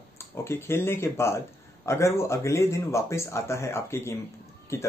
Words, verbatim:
okay, खेलने के बाद अगर वो अगले दिन वापस आता है आपके गेम की तरफ